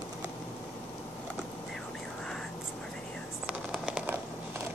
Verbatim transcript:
There will be lots more videos.